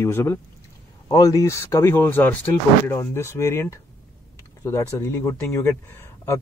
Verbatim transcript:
usable. All these cubby holes are still provided on this variant, so that's a really good thing. You get a